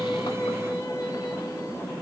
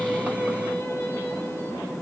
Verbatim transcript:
(no speech)